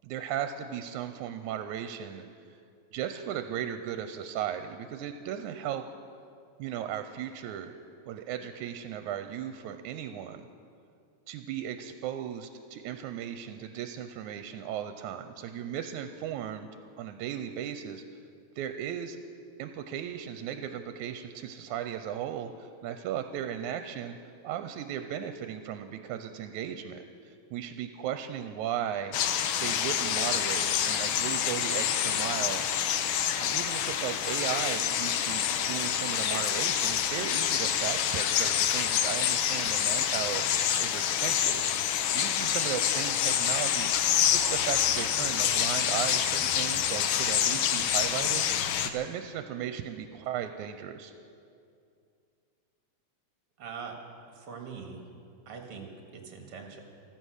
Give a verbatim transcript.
there has to be some form of moderation just for the greater good of society because it doesn't help, you know, our future or the education of our youth or anyone to be exposed to information, to disinformation all the time. So you're misinformed on a daily basis. There is implications, negative implications to society as a whole. And I feel like their inaction, obviously they're benefiting from it because it's engagement. We should be questioning why they wouldn't moderate it and like really go the extra mile. Even if it's like A I is used to doing some of the moderation, it's very easy to fact check certain things. I understand that manpower is expensive. Using some of that same technology, just the fact that they're turning a blind eye to certain things that could at least be highlighted, because that misinformation can be quite dangerous. Uh, for me, I think it's intention.